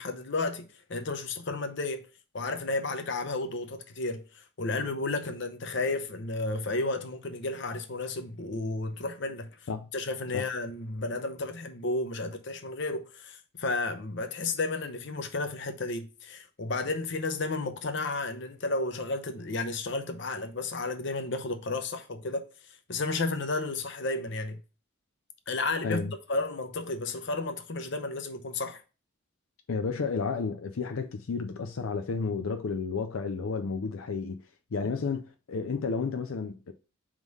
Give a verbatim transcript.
لحد دلوقتي، لان انت مش مستقر ماديا، وعارف ان هيبقى عليك اعباء وضغوطات كتير، والقلب بيقول لك ان انت خايف ان في اي وقت ممكن يجي لها عريس مناسب وتروح منك. صح. انت شايف ان هي صح. بني ادم انت بتحبه ومش قادر تعيش من غيره. فبتحس دايما ان في مشكله في الحته دي. وبعدين في ناس دايما مقتنعه ان انت لو شغلت يعني اشتغلت بعقلك، بس عقلك دايما بياخد القرار الصح وكده. بس انا مش شايف ان ده الصح دايما يعني. العقل بياخد ايوه القرار المنطقي، بس القرار المنطقي مش دايما لازم يكون صح. يا باشا، العقل فيه حاجات كتير بتأثر على فهم وإدراكه للواقع اللي هو الموجود الحقيقي. يعني مثلا آه، انت لو انت مثلا